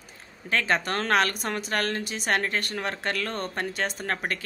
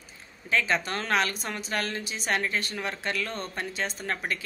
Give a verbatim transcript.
అంటే గతం నాలుగు సంవత్సరాల నుంచి శానిటేషన్ వర్కర్లు పనిచేస్తున్నప్పటికీ